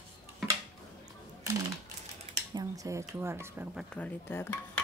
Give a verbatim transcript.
Ini yang saya jual separuh dua liter.